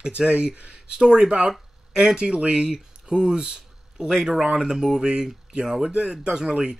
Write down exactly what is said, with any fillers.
It's a story about Auntie Lee, who's later on in the movie, you know, it, it doesn't really